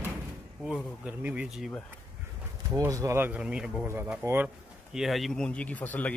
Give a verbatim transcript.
वो गर्मी भी अजीब है, बहुत ज़्यादा गर्मी है, बहुत ज़्यादा। और ये है जी मूंजी की फसल लगी।